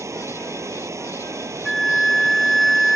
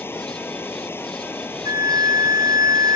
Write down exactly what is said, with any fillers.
(no speech)